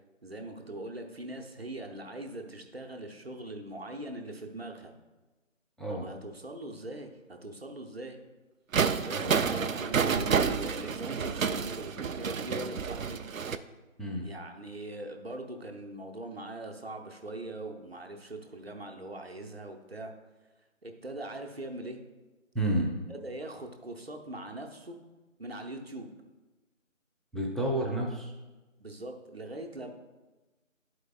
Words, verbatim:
زي ما كنت بقول لك، في ناس هي اللي عايزة تشتغل الشغل المعين اللي في دماغها. طب اه. هتوصل له ازاي؟ هتوصل له ازاي؟ امم يعني برضو كان الموضوع معاه صعب شوية، ومعرفش يدخل الجامعة اللي هو عايزها وبتاع. ابتدى عارف يعمل ايه؟ امم ابتدى ياخد كورسات مع نفسه من على اليوتيوب. بيطور نفسه. بالظبط، لغاية لما